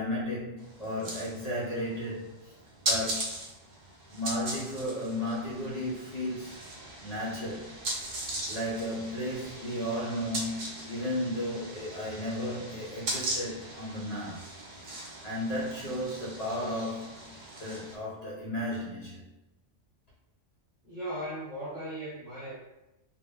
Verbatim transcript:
dramatic or exaggerated, but Maldico- Maldigudi feels natural, like a place we all know, even though I never existed on the map. And that shows the power of the, of the imagination. Yeah, and what I admire